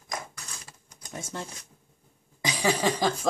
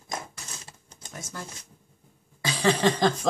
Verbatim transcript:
Where's my...